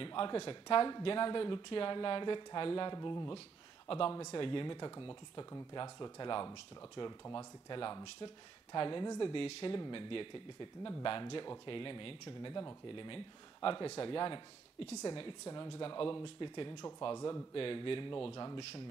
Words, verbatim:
Arkadaşlar tel genelde lutriyerlerde teller bulunur. Adam mesela yirmi takım, otuz takım plastro tel almıştır. Atıyorum tomastik tel almıştır. Telleriniz de değişelim mi diye teklif ettiğinde bence okeylemeyin. Çünkü neden okeylemeyin? Arkadaşlar yani iki sene, üç sene önceden alınmış bir telin çok fazla verimli olacağını düşünmüyorum.